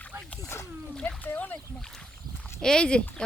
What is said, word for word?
এই যে